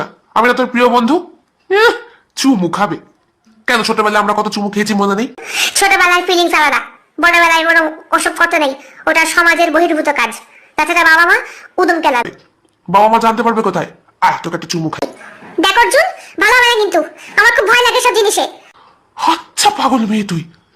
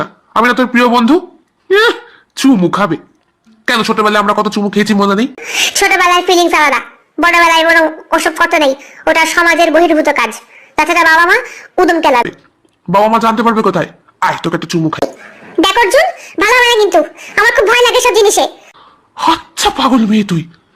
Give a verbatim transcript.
আমি না তোর প্রিয় বন্ধু? চুমু খাবে কেন? ছোটবেলায় আমরা কত চুমু খেয়েছি মনে নেই? ছোটবেলায় ফিলিংস আলাদা, বড়বেলায় বরং ওসব কত নেই। ওটা সমাজের বহির্ভূত কাজ। তাছাড়া বাবা মা উদম কেলাবে। বাবা মা জানতে পারবে কোথায়? আয় তোকে একটা চুমু খাই। দেখ অর্জুন, ভালো হবে না কিন্তু, আমার খুব ভয় লাগে সব জিনিসে। আচ্ছা পাগল মেয়ে তুই,